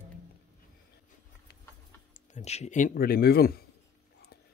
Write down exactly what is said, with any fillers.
And she ain't really moving.